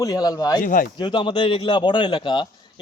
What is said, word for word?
বলি হেলাল ভাই, যেহেতু আমাদের এগুলা বর্ডার এলাকা,